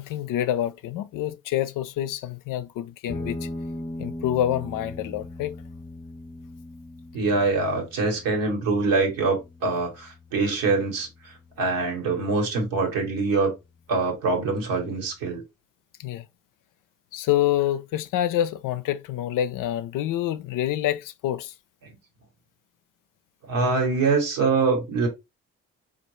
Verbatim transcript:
Think great about, you know, because chess also is something a good game which improve our mind a lot, right? Yeah, yeah. Chess can improve like your uh, patience and uh, most importantly your uh, problem solving skill. Yeah. So Krishna, I just wanted to know, like, uh, do you really like sports? Uh, yes, uh,